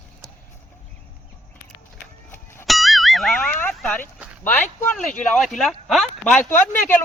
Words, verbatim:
અલા તારી બાઈક કોણ લઈ ગયું લાવાથી લા? હા બાઈક તો આજ મેં કેલું